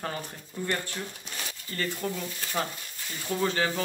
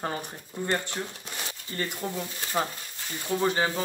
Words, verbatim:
Enfin, l'entrée. Ouverture. Il est trop bon. Enfin, il est trop beau, je l'ai même pas